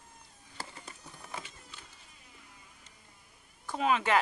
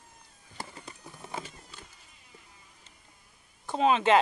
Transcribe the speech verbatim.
Come on, guys.